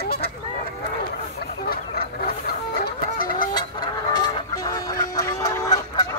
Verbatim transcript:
(no speech)